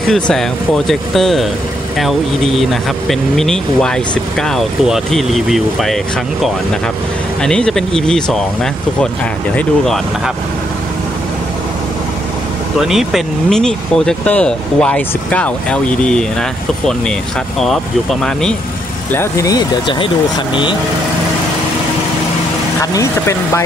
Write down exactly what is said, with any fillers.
คือแสงโปรเจคเตอร์ แอล อี ดี นะครับเป็นมินิ วาย สิบเก้า ตัวที่รีวิวไปครั้งก่อนนะครับอันนี้จะเป็น อี พี สองนะทุกคนอ่ะเดี๋ยวให้ดูก่อนนะครับตัวนี้เป็นมินิโปรเจคเตอร์ วาย สิบเก้า แอล อี ดี นะทุกคนนี่คัตออฟอยู่ประมาณนี้แล้วทีนี้เดี๋ยวจะให้ดูคันนี้คันนี้จะเป็นใบ